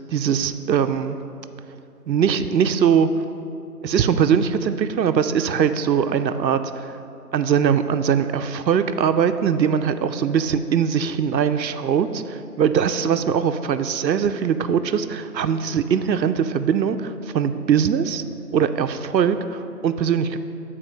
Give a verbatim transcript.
dieses ähm, nicht, nicht so, es ist schon Persönlichkeitsentwicklung, aber es ist halt so eine Art an seinem, an seinem Erfolg arbeiten, indem man halt auch so ein bisschen in sich hineinschaut, weil das, was mir auch aufgefallen ist, sehr, sehr viele Coaches haben diese inhärente Verbindung von Business oder Erfolg und Persönlichkeit.